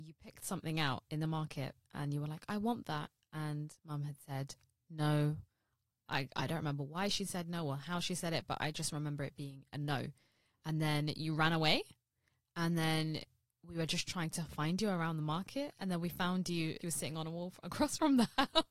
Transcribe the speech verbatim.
you picked something out in the market and you were like, I want that. And mum had said, no. I, I don't remember why she said no or how she said it, but I just remember it being a no. And then you ran away, and then we were just trying to find you around the market, and then we found you, you were sitting on a wall across from the house.